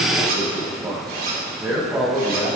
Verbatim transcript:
There, follow the